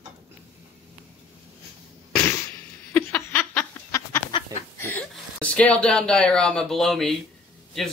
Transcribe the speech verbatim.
The scaled down diorama below me